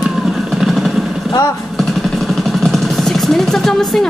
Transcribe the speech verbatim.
Ah, six minutes left on this thing.